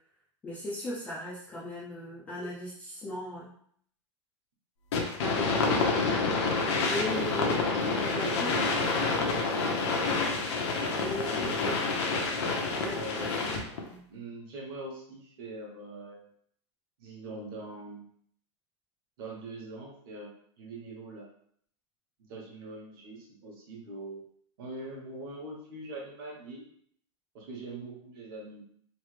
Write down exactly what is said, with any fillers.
Mais c'est sûr, ça reste quand même, heu, un investissement, heu oui, complètement. Oui, c'est sûr. Ouais, tout à fait. Mmh. Mmh, j'aimerais aussi faire, heu, disons dans dans deux ans, faire du bénévolat dans une O N G si possible ou un ou un refuge animalier parce que j'aime beaucoup les animaux.